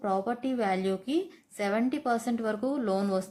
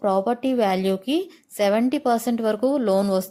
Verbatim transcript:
Property వాల్యూకి seventy percent వరకు loan వస్తుంది.